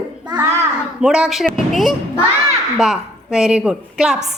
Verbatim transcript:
మూడో అక్షరం ఏంటి బా. Very good. క్లాప్స్.